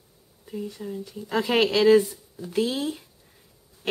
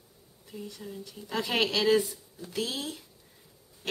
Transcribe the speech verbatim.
three seventeen. Okay, it is the